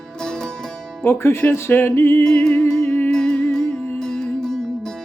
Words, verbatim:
o köşe senin.